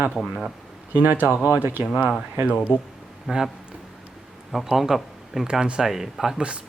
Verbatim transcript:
หน้าผมนะครับที่หน้าจอก็จะเขียนว่า hello book นะครับแล้วพร้อมกับเป็นการใส่ password